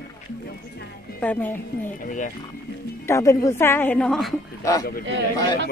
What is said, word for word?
ไปไหมนี่ตาเป็นผู้ชายเนาะ